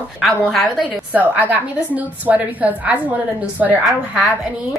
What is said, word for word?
I won't have it later. So I got me this nude sweater because I just wanted a nude sweater. I don't have any